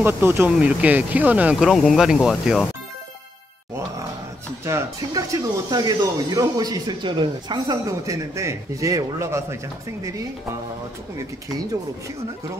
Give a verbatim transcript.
것도 좀 이렇게 키우는 그런 공간인 것 같아요. 와, 진짜 생각지도 못하게도 이런 곳이 있을 줄은 상상도 못했는데, 이제 올라가서 이제 학생들이 아, 조금 이렇게 개인적으로 키우는 그런